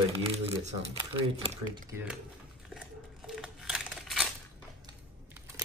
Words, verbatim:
But you usually get something pretty, pretty good.